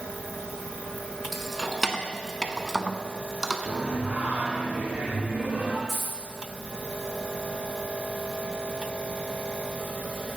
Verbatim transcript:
(no speech)